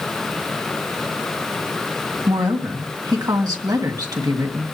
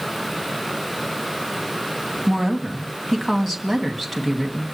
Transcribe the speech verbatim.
Moreover, he caused letters to be written